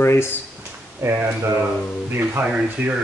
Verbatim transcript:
brace and uh, the entire interior